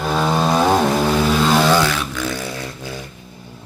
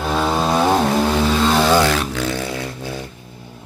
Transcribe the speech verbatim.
(no speech)